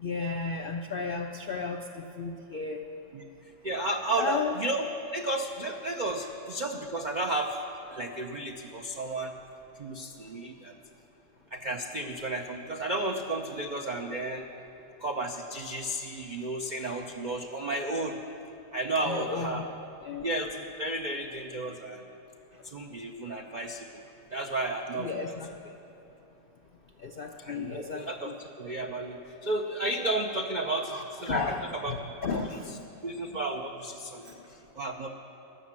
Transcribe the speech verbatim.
Yeah, and try out try out the food here. Yeah, I, I would, you Um, know, Lagos, Ju- Lagos, it's just because I don't have like a relative or someone close to me that I can stay with when I come. Because I don't want to come to Lagos and then come as a G G C, you know, saying I want to lodge on my own. I know on I your will, uh, own. Yeah. yeah, it's very, very dangerous and it won't be even advisable. That's why I've not Yeah, gone to. exactly. Exactly. And a lot Exactly. of people hear about it. So, are you done talking about it so that I can talk about reasons, reasons why I would love to see something? Why I've not